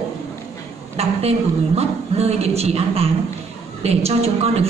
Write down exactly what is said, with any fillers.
đọc tên của người mất, nơi địa chỉ an táng để cho chúng con được